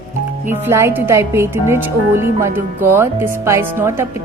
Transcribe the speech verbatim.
We fly to thy patronage, O Holy Mother of God. Despise not our